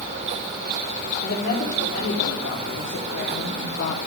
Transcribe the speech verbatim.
Wenn wir das